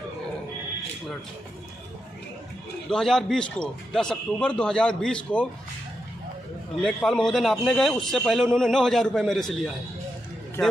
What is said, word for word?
एक मिनट दो हज़ार बीस को दस अक्टूबर दो हज़ार बीस को लेखपाल महोदय नापने गए, उससे पहले उन्होंने नौ हज़ार रुपये मेरे से लिया है।